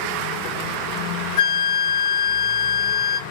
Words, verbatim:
(no speech)